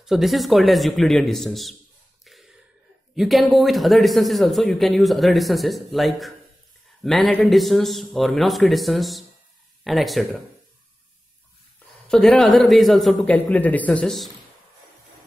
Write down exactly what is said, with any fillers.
So this is called as Euclidean distance. You can go with other distances also. You can use other distances like Manhattan distance or Minkowski distance and et cetera. So there are other ways also to calculate the distances.